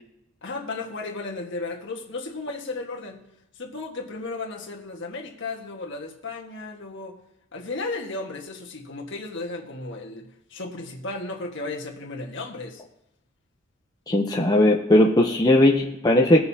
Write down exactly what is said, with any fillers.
Ajá, van a jugar igual en el de Veracruz. No sé cómo vaya a ser el orden. Supongo que primero van a ser las de Américas, luego la de España, luego... Al final el de hombres, eso sí, como que ellos lo dejan como el show principal. No creo que vaya a ser primero el de hombres. Quién sabe, pero pues ya vi, parece